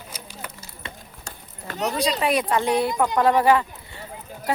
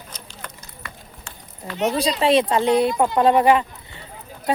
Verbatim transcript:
बघू शकता हे चालले पप्पाला बघा